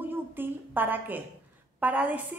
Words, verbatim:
muy útil, ¿para qué? Para decir